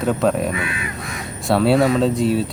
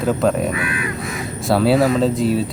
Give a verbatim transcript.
ഇത്ര പറയാനുള്ളൂ. സമയം നമ്മുടെ ജീവിതത്തിൽ